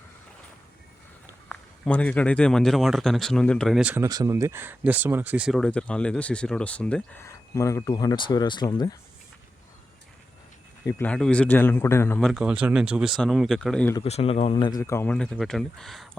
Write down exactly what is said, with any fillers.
మనకి ఇక్కడైతే Manjira water connection ఉంది, డ్రైనేజ్ కనెక్షన్ ఉంది. జస్ట్ మనకు సీసీ రోడ్ అయితే రాలేదు, సీసీ రోడ్ వస్తుంది. మనకు టూ హండ్రెడ్ స్క్వేర్ యార్డ్స్లో ఉంది. ఈ ప్లాట్ విజిట్ చేయాలనుకుంటే నా నెంబర్కి కాల్ చేయండి, నేను చూపిస్తాను. మీకు ఎక్కడ ఈ లొకేషన్లో కావాలని అయితే కామెంట్ అయితే పెట్టండి.